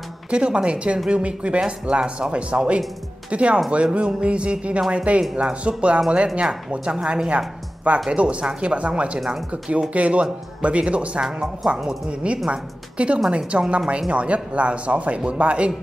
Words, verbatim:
Kích thước màn hình trên Realme Q B S là sáu phẩy sáu inch. Tiếp theo với Realme G T năm mươi hai T là Super AMOLED nha, một trăm hai mươi héc. Và cái độ sáng khi bạn ra ngoài trời nắng cực kỳ ok luôn, bởi vì cái độ sáng nó khoảng một nghìn nit mà. Kích thước màn hình trong năm máy nhỏ nhất là sáu phẩy bốn mươi ba inch.